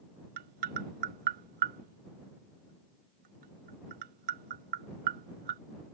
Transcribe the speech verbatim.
(no speech)